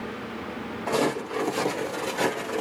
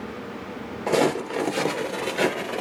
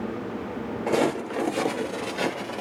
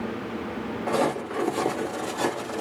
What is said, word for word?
(no speech)